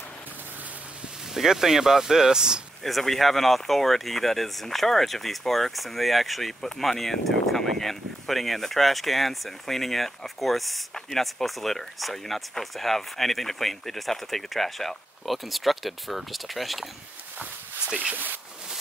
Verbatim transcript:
The good thing about this is that we have an authority that is in charge of these parks, and they actually put money into coming in, putting in the trash cans and cleaning it. Of course, you're not supposed to litter, so you're not supposed to have anything to clean. They just have to take the trash out. Well constructed for just a trash can station.